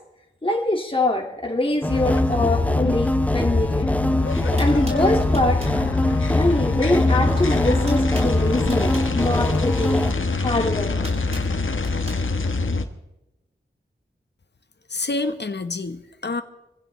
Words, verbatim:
Life is short, raise your uh, only when needed. And the worst part, only brain actually listens to the reasoning, not to the hardware. Same energy. Uh,